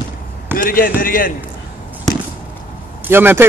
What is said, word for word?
Do it again, do it again. Yo, man, pick